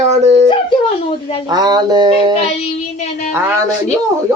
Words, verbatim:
ആണ് ആണ് ആണ്